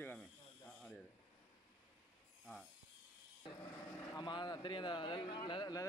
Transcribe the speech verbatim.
അതെ അതെ ആ ആമാ അത്രയും